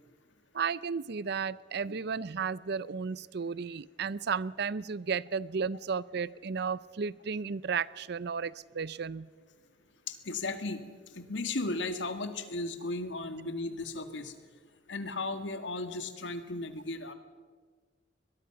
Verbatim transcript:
I can see that everyone has their own story, and sometimes you get a glimpse of it in a fleeting interaction or expression. Exactly. It makes you realize how much is going on beneath the surface and how we are all just trying to navigate our